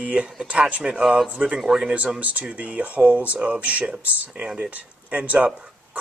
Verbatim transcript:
the attachment of living organisms to the hulls of ships, and it ends up